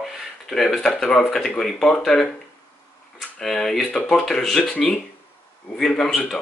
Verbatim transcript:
które wystartowały w kategorii porter. Jest to porter żytni. Uwielbiam żyto.